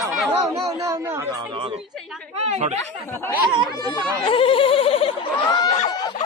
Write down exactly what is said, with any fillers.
No, no, no, no. Sorry.